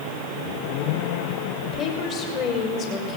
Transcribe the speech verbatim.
Paper screens were